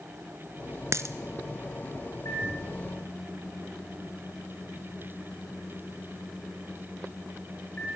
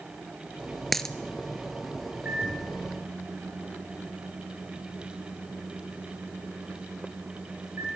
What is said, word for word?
(no speech)